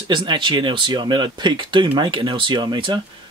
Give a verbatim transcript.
isn't actually an L C R meter. Peak do make an L C R meter,